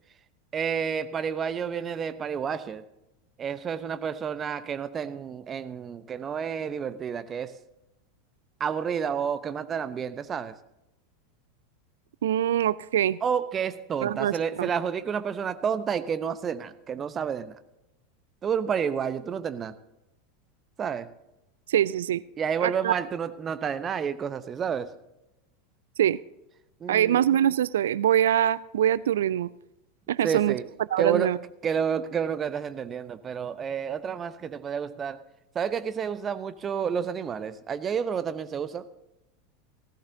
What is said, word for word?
Eh, paraguayo viene de Pariwasher. Eso es una persona que no está en, en- que no es divertida, que es aburrida o que mata el ambiente, ¿sabes? Mm, ok. O que es tonta. Se le, se le adjudica a una persona tonta y que no hace nada, que no sabe de nada. Tú eres un paraguayo, tú no tienes nada, ¿sabes? Sí, sí, sí. Y ahí volvemos Acá, al tú no, no estás de nada y cosas así, ¿sabes? sí. Ahí más o Mm, menos estoy. Voy a, voy a tu ritmo. sí, Son muchas sí. Qué palabras bueno, nuevas. que lo, qué bueno que lo estás entendiendo. Pero eh, otra más que te puede gustar. ¿Sabes que aquí se usa mucho los animales? Allá yo creo que también se usa.